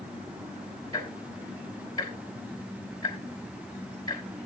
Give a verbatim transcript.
(no speech)